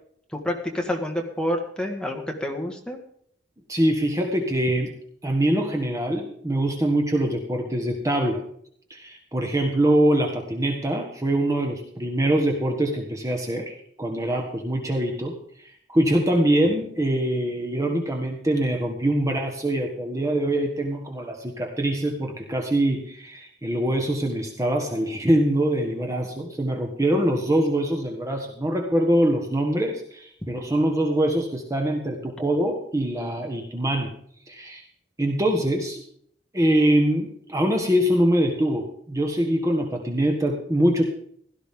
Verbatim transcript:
¿Tú practicas algún deporte, algo que te guste? Sí, fíjate que a mí en lo general me gustan mucho los deportes de tabla. Por ejemplo, la patineta fue uno de los primeros deportes que empecé a hacer cuando era pues muy chavito. Yo también, eh, irónicamente, me rompí un brazo y hasta el día de hoy ahí tengo como las cicatrices porque casi el hueso se me estaba saliendo del brazo. Se me rompieron los dos huesos del brazo. No recuerdo los nombres, pero son los dos huesos que están entre tu codo y, la, y tu mano. Entonces, eh, aún así eso no me detuvo. Yo seguí con la patineta mucho